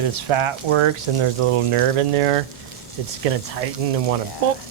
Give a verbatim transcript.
This fat works and there's a little nerve in there, it's gonna tighten and want to yeah.